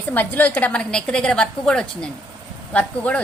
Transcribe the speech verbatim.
మధ్యలో ఇక్కడ మనకి నెక్ దగ్గర వర్క్ కూడా వచ్చిందండి, వర్క్ కూడా